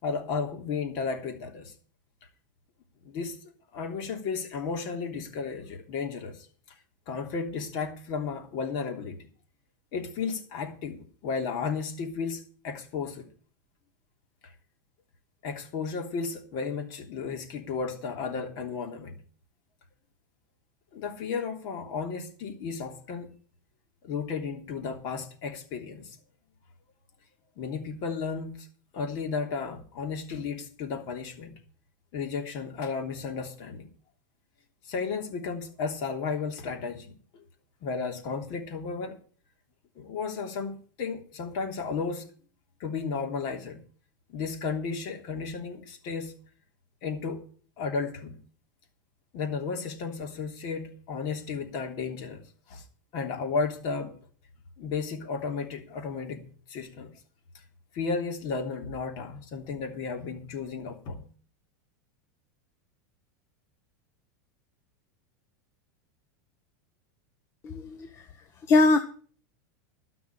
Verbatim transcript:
or how we interact with others. This admission feels emotionally discouraged, dangerous. Conflict distracts from uh, vulnerability. It feels active, while honesty feels exposed. Exposure feels very much risky towards the other environment. The fear of uh, honesty is often rooted into the past experience. Many people learn early that uh, honesty leads to the punishment, rejection, or a misunderstanding. Silence becomes a survival strategy, whereas conflict, however, was uh, something sometimes allows to be normalized. This condition, conditioning stays into adulthood. The nervous systems associate honesty with the dangers and avoids the basic automated automatic systems. Fear is learned, not uh, something that we have been choosing upon. Yeah,